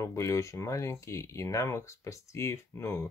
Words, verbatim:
были очень маленькие, и нам их спасти, ну,